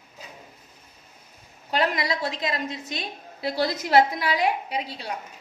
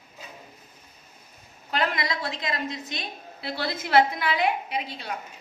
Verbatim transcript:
குழம்பு நல்லா கொதிக்க ஆரம்பிச்சிருச்சு. இதை கொதிச்சு வத்தினாலே இறக்கிக்கலாம்.